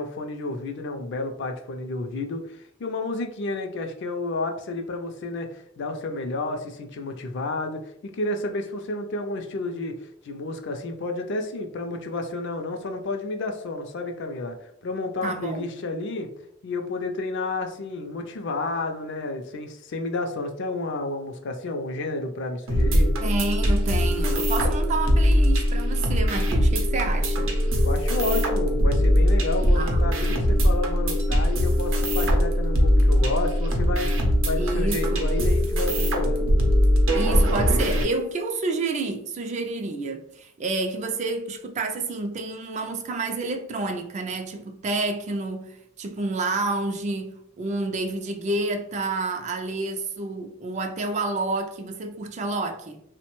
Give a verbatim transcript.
um fone de ouvido, né? Um belo par de fone de ouvido e uma musiquinha, né? Que acho que é o ápice ali para você, né? Dar o seu melhor, se sentir motivado. E queria saber se você não tem algum estilo de, de música assim, pode até sim, para motivacional não, só não pode me dar sono, sabe, Camila? Para eu montar uma playlist ali e eu poder treinar assim, motivado, né? Sem, sem me dar sono. Você tem alguma, alguma música assim, algum gênero para me sugerir? Tenho, tenho. Eu posso montar uma playlist para você, Matheus. O que, que você acha? Eu acho ótimo, vai ser bem legal. Vou montar tudo que você falar, vou anotar e eu posso compartilhar também um pouco que eu gosto. Você vai, vai do seu jeito aí e a gente vai aprender. Isso, pode ser. Eu, o que eu sugeri, sugeriria é que você escutasse assim, tem uma música mais eletrônica, né? Tipo techno, tipo um lounge, um David Guetta, Alesso, ou até o Alok. Você curte Alok?